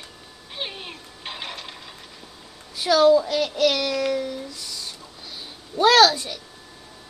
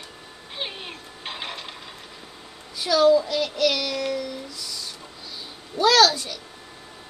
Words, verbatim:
So it is, what is it?